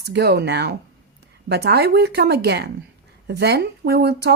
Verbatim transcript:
Go now, but I will come again. Then we will talk